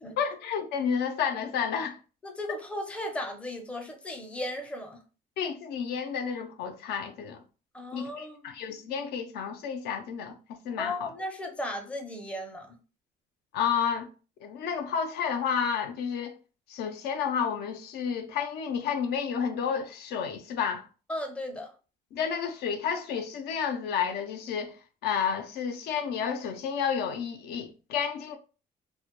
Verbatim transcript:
那你说算了算了，那这个泡菜咋自己做？是自己腌是吗？对自己腌的那种泡菜，这个你可以哦尝有时间可以尝试一下，真的还是蛮好哦，的那是咋自己腌呢？啊。那个泡菜的话，就是首先的话，我们是它，因为你看里面有很多水，是吧？嗯，对的。在那个水，它水是这样子来的，就是呃，是先你要首先要有一一干净